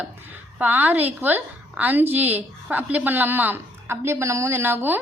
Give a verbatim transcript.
இப்போ ஆறு ஈக்குவல் அஞ்சு அப்ளை பண்ணலாமா? அப்ளை பண்ணும்போது என்னாகும்?